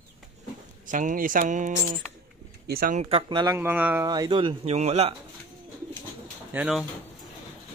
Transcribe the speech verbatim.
Isang isang isang kak na lang mga idol yung wala. Yan o.